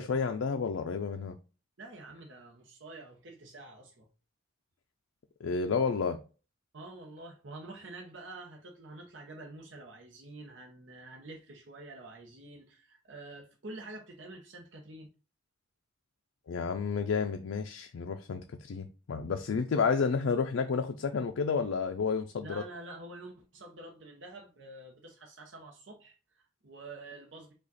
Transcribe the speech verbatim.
شوية عن دهب ولا قريبة منها؟ لا يا عم، ده نص ساعة او تلت ساعة اصلا. إيه لا والله. اه والله، وهنروح هناك بقى، هتطلع هنطلع جبل موسى لو عايزين، هن... هنلف شوية لو عايزين. آه، في كل حاجة بتتعمل في سانت كاترين. يا عم جامد، ماشي نروح سانت كاترين، ما- بس دي بتبقى عايزة ان احنا نروح هناك وناخد سكن وكده، ولا هو يوم صد لا رد؟ لا لا، هو يوم صد رد من دهب. آه، بتصحى الساعة سبعة الصبح، والباص